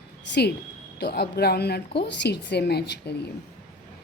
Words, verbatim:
Seed. तो अब groundnut को सीड से मैच करिए।